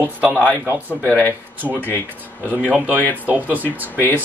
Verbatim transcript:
hat es dann auch im ganzen Bereich zugelegt. Also wir haben da jetzt achtundsiebzig P S